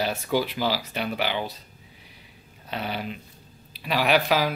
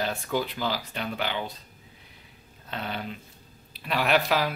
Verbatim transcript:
uh, scorch marks down the barrels. Um, now I have found